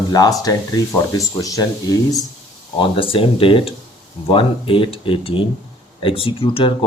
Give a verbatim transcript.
Last entry for this question is on the same date one eight eighteen, executor